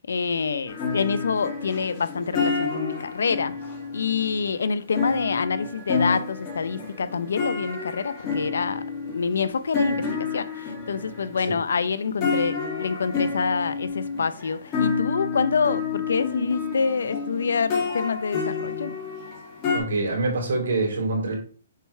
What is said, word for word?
Eh, en eso tiene bastante relación con mi carrera. Y en el tema de análisis de datos, estadística, también lo vi en mi carrera porque era, mi, mi enfoque era investigación. Entonces, pues bueno, ahí le encontré, le encontré esa, ese espacio. ¿Y tú cuándo, por qué decidiste estudiar temas de desarrollo? Porque a mí me pasó que yo encontré